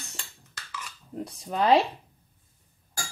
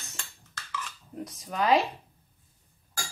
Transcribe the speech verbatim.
und zwei.